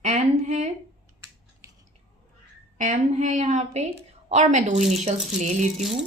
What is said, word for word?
N है, M है यहाँ पे, और मैं दो इनिशियल्स ले लेती हूँ,